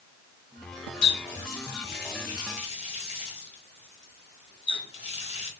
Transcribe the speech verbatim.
(no speech)